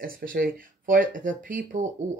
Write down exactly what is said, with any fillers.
especially for the people who